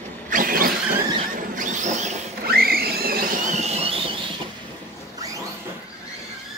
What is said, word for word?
(no speech)